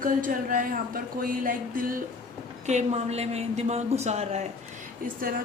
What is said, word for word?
कल चल रहा है यहाँ पर कोई लाइक दिल के मामले में दिमाग घुसा रहा है, इस तरह